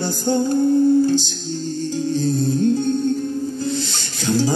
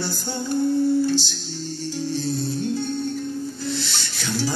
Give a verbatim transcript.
的风景。